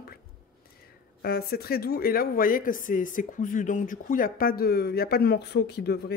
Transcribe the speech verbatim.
Euh, c'est très doux et là vous voyez que c'est cousu, donc du coup il n'y a pas de, il n'y a pas de morceaux qui devraient